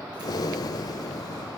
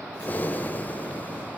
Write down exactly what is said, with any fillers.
(no speech)